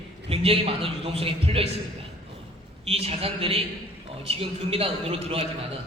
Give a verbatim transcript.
굉장히 많은 유동성이 풀려 있습니다. 이 자산들이 어, 지금 금이나 은으로 들어가지만은